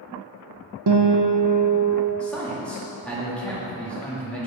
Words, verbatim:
Science and mechanics.